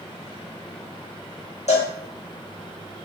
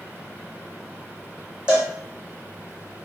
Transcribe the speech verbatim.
(no speech)